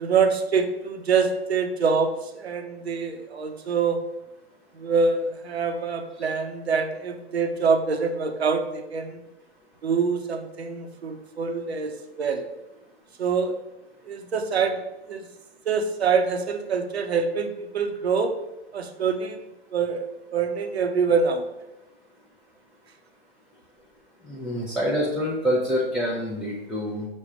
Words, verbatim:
do not stick to just their jobs, and they also uh, have a plan that if their job doesn't work out, they can do something fruitful as well. So, is the side is the side hustle culture helping people grow or slowly bur- burning everyone out? Mm, side hustle culture can lead to